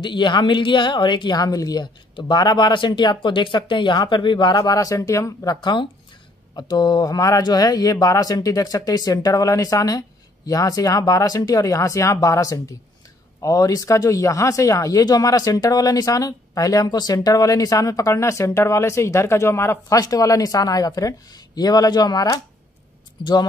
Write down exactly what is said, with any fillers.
यहाँ मिल गया है और एक यहाँ मिल गया है। तो बारह बारह सेंटी आपको देख सकते हैं, यहाँ पर भी बारह बारह सेंटी हम रखा हूँ। तो हमारा जो है ये बारह सेंटी देख सकते हैं, सेंटर वाला निशान है, यहाँ से यहाँ बारह सेंटी और यहाँ से यहाँ बारह सेंटी। और इसका जो यहाँ से यहाँ ये जो हमारा सेंटर वाला निशान है, पहले हमको सेंटर वाले निशान में पकड़ना है। सेंटर वाले से इधर का जो हमारा फर्स्ट वाला निशान आएगा फ्रेंड, ये वाला जो हमारा जो